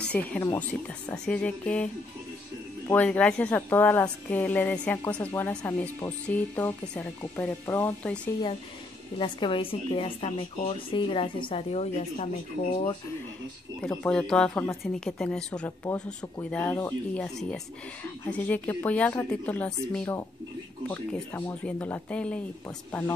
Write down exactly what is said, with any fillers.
Sí, hermositas. Así es de que, pues gracias a todas las que le desean cosas buenas a mi esposito, que se recupere pronto. Y sí, ya, y las que me dicen que ya está mejor, sí, gracias a Dios, ya está mejor. Pero pues de todas formas tiene que tener su reposo, su cuidado, y así es. Así es de que pues ya al ratito las miro porque estamos viendo la tele y pues para no